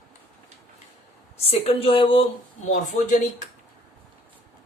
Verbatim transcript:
second जो है वो मॉर्फोजेनिक